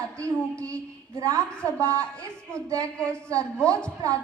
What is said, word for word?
चाहती हूँ कि ग्राम सभा इस मुद्दे को सर्वोच्च